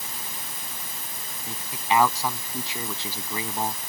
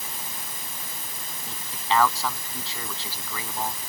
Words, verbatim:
They picked out some feature which is agreeable.